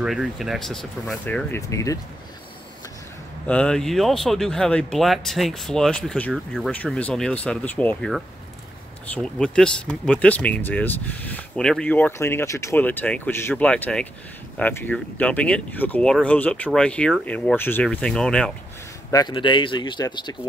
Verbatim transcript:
You can access it from right there if needed. Uh, you also do have a black tank flush because your your restroom is on the other side of this wall here. So what this what this means is, whenever you are cleaning out your toilet tank, which is your black tank, after you're dumping it, you hook a water hose up to right here and washes everything on out. Back in the days, they used to have to stick a